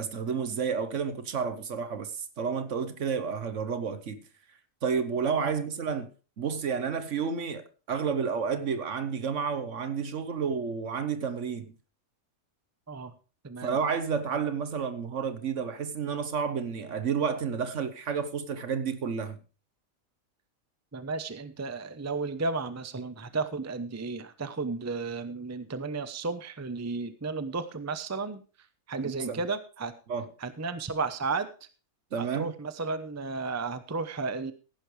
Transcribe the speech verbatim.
استخدمه ازاي او كده، ما كنتش اعرف بصراحة، بس طالما انت قلت كده يبقى هجربه اكيد. طيب ولو عايز مثلا، بص يعني انا في يومي اغلب الاوقات بيبقى عندي جامعة وعندي شغل وعندي تمرين. اه فلو تمام. عايز اتعلم مثلا مهارة جديدة، بحس ان انا صعب اني ادير وقت ان ادخل حاجة في وسط الحاجات دي كلها. ما ماشي، انت لو الجامعة مثلا هتاخد قد ايه؟ هتاخد آه، من تمانية الصبح ل اتنين الظهر مثلا، حاجة زي مثلا. كده. هت... اه. هتنام سبع ساعات. تمام. هتروح مثلا، آه، هتروح